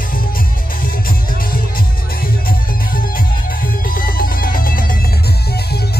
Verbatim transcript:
(no speech)